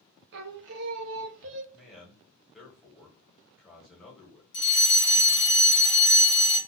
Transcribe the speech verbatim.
Man, therefore, tries another way.